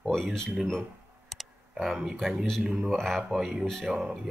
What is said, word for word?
or use Luno. Um, you can use Luno app or use your,